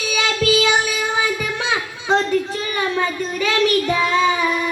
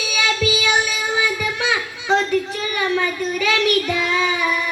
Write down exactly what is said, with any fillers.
മധുരമിതാ